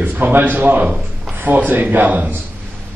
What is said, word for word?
Conventional oil, fourteen gallons.